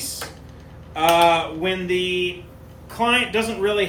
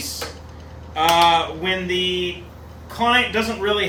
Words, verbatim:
uh, when the client doesn't really